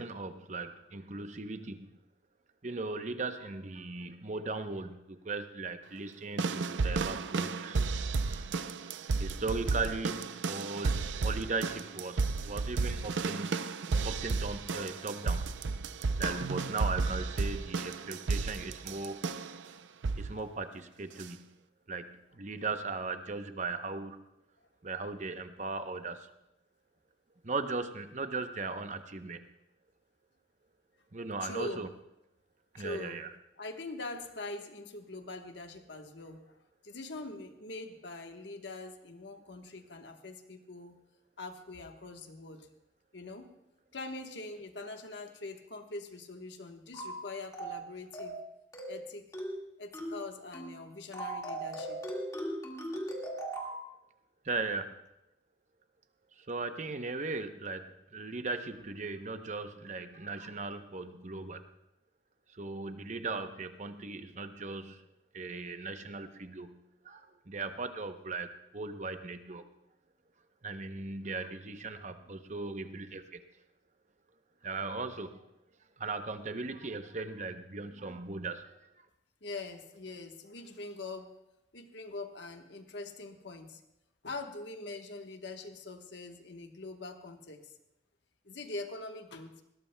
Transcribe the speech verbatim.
of like inclusivity. You know, leaders in the modern world request like listening to diverse groups. Historically, all, all leadership was was even often often top, uh, top down. Like, but now I can say the expectation is more is more participatory. Like leaders are judged by how by how they empower others, not just not just their own achievement. You know, and True. also yeah yeah yeah. So I think that ties into global leadership as well. Decision ma- made by leaders in one country can affect people halfway across the world. You know, climate change, international trade, conflict resolution. This require collaborative, ethic, ethicals, and uh, visionary leadership. Yeah, yeah. So I think in a way, like leadership today is not just like national but global. So the leader of a country is not just a national figure. They are part of like worldwide network. I mean their decision have also ripple effect. There are also an accountability extend like beyond some borders. Yes, yes, which bring up which bring up an interesting point. How do we measure leadership success in a global context? Is it the economic growth?